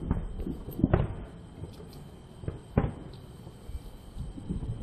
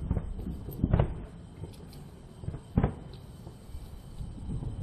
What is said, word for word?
(no speech)